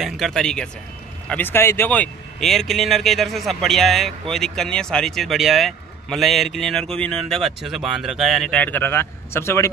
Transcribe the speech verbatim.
भयंकर तरीके से। अब इसका देखो एयर क्लीनर के इधर से सब बढ़िया है, कोई दिक्कत नहीं है, सारी चीज़ बढ़िया है। मतलब एयर क्लीनर को भी इन्होंने देखो अच्छे से बांध रखा है, यानी टाइट कर रखा है। सबसे बड़ी